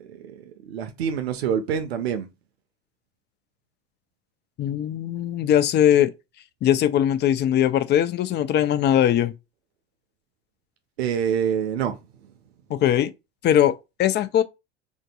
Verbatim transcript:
eh, lastimen, no se golpeen también. Mm, ya sé, ya sé cuál me está diciendo. Y aparte de eso, entonces no traen más nada de ellos. Eh, no, Ok, pero esas cosas.